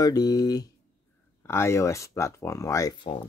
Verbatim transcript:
the iOS platform or iPhone.